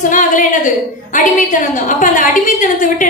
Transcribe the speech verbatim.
சொன்னா அதுல என்னது? அடிமைத்தனம் தான். அப்ப அந்த அடிமைத்தனத்தை விட்டு